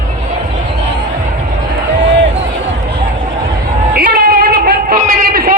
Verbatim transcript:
ఈ పంతొమ్మిది నిమిషాలు